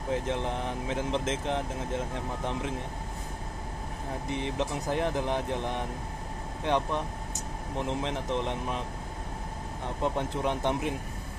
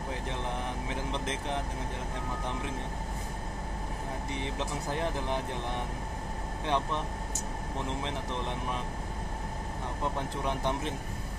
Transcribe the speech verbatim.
supaya Jalan Medan Merdeka dengan Jalan R. M. Tamrin ya. Nah, di belakang saya adalah jalan eh apa monumen atau landmark apa Pancuran Tamrin.